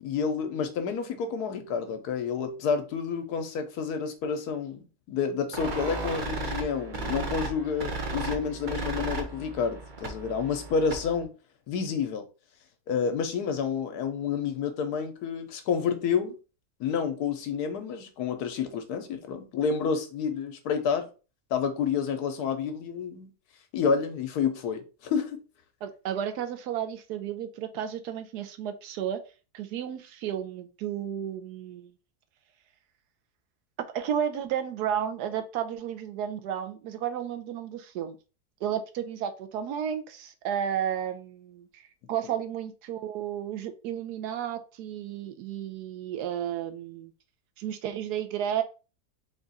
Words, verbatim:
E ele, mas também não ficou como o Ricardo, ok? Ele, apesar de tudo, consegue fazer a separação da, da pessoa que ele é com a religião, não conjuga os elementos da mesma maneira que o Ricardo, estás a ver? Há uma separação visível. Uh, mas sim, mas é um, é um amigo meu também que, que se converteu, não com o cinema, mas com outras circunstâncias, pronto. Lembrou-se de ir espreitar, estava curioso em relação à Bíblia e, e olha, e foi o que foi. Agora estás a falar disso da Bíblia, por acaso eu também conheço uma pessoa que viu um filme do... Aquilo é do Dan Brown, adaptado dos livros de Dan Brown, mas agora não lembro do nome do filme. Ele é protagonizado pelo Tom Hanks, um, gosta ali muito Illuminati e um, os mistérios da igreja.